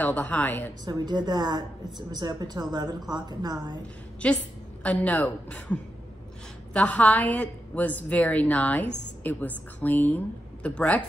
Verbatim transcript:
the Hyatt. So we did that. It's, it was open till eleven o'clock at night. Just a note. The Hyatt was very nice. It was clean. The breakfast